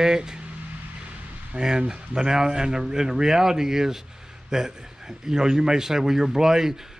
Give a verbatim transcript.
And but now, and the, and the reality is that, you know, you may say, well, your blade,